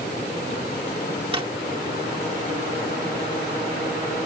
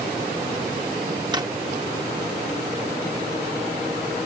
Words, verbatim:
(no speech)